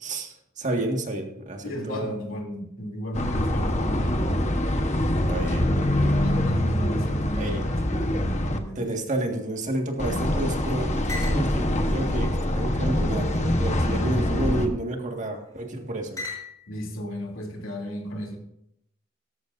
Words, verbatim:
Está bien, está bien. Sí, es buen, Acepto. buen, muy buen planteamiento. Está bien. Ey, tenés talento, tenés talento para esta cosa, pero me tienes que mentir. Creo que tengo que abandonar lo que es el fútbol y no me acordaba. Tengo que ir por eso. Listo, bueno, pues que te vaya bien con eso.